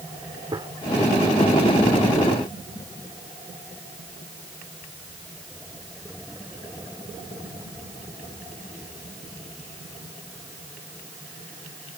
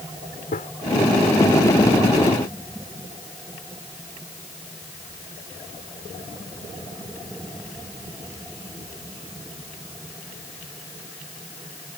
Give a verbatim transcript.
(no speech)